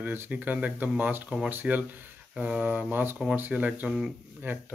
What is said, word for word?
রজনীকান্ত একদম must commercial mass commercial একজন actor.